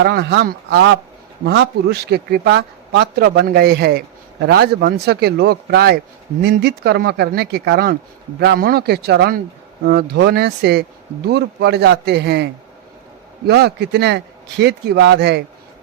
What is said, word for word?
कारण हम आप महापुरुष के कृपा पात्र बन गए हैं। राजवंश के लोग प्राय निंदित कर्म करने के कारण ब्राह्मणों के चरण धोने से दूर पड़ जाते हैं। यह कितने खेद की बात है।